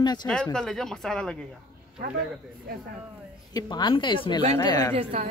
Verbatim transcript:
अच्छा मेल कर लीजिए, मसाला लगेगा। ये पान का स्मेल आ रहा है।